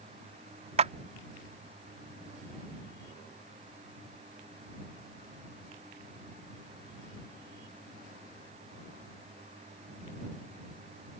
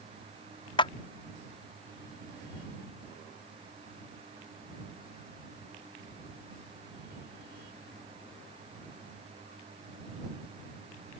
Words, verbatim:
(no speech)